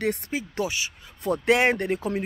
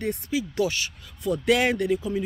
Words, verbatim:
they speak Dutch for them, then they communicate